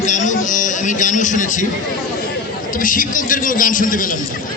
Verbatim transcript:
গানও আমি গানও শুনেছি, তবে শিক্ষকদের কোনো গান শুনতে পেলাম না।